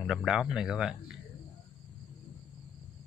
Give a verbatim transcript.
đom đóm này các bạn.